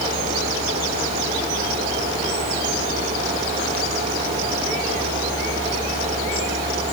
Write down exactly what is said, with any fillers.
(no speech)